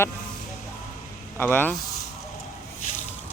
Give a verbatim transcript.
Abang